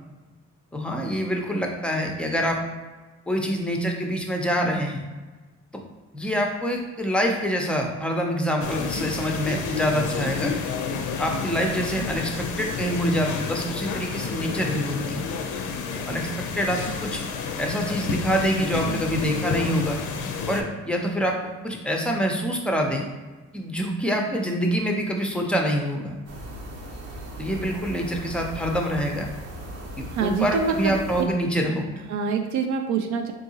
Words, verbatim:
तो हाँ, ये बिल्कुल लगता है कि अगर आप कोई चीज़ नेचर के बीच में जा रहे हैं, तो ये आपको एक लाइफ़ के जैसा हरदम एग्ज़ाम्पल से समझ में ज़्यादा अच्छा आएगा कि आपकी लाइफ़ जैसे अनएक्सपेक्टेड कहीं मुड़ जाती है, बस उसी तरीके से नेचर भी होती है। अनएक्सपेक्टेड आपको कुछ ऐसा चीज़ दिखा देगी जो आपने कभी देखा नहीं होगा, और या तो फिर आपको कुछ ऐसा महसूस करा दें कि जो कि आपने ज़िंदगी में भी कभी सोचा नहीं होगा। तो ये बिल्कुल नेचर के साथ हरदम रहेगा कि हाँ जी, ऊपर तो कभी आप मतलब रहोगे, एक नीचे रहोगे। हाँ, एक चीज़ मैं पूछना चा